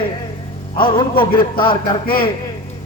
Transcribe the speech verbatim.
और उनको गिरफ्तार करके